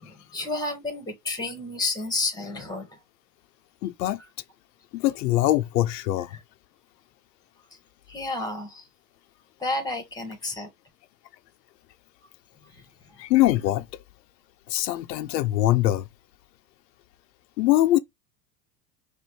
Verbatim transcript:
You have been betraying me since childhood. But with love for sure. Yeah, that I can accept. You know what? Sometimes I wonder why we